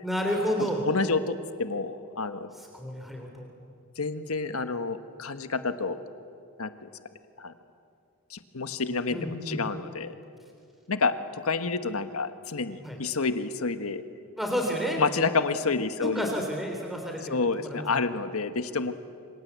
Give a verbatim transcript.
なるほど。同じ音っつっても、あの、すごい、張り事。全然、あの、感じ方と、なんていうんですかね、あの、気持ち的な面でも違うので、なんか都会にいるとなんか常にはい。急いで急いで、まあ、そうですよね。街中も急いで急いで、そうか、そうですよね。急がされてるとそうですね、ころですもあんね。るので、で、人も